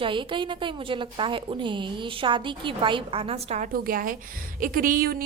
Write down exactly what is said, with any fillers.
चाहिए। कहीं ना कहीं मुझे लगता है उन्हें ये शादी की वाइब आना स्टार्ट हो गया है। एक रीयूनियन